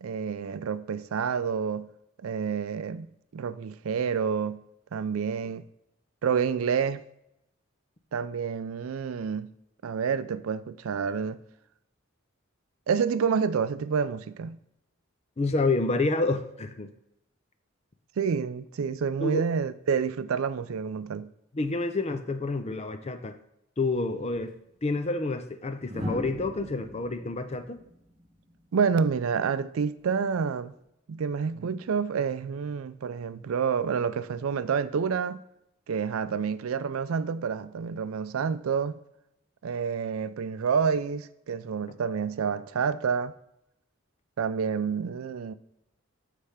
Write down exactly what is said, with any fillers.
eh, rock pesado, eh, rock ligero, también rock en inglés, también, mm, a ver, te puedo escuchar ese tipo más que todo, ese tipo de música. O sea, bien variado. Sí, sí, soy muy Tú de, de disfrutar la música como tal. vi que mencionaste, por ejemplo, la bachata. ¿Tú eh, tienes algún asti- artista favorito o canción favorita en bachata? Bueno, mira, artista que más escucho es, mm, por ejemplo, bueno, lo que fue en su momento Aventura, que ajá, también incluye a Romeo Santos, pero ajá, también Romeo Santos, eh, Prince Royce, que en su momento también hacía bachata, también, mm,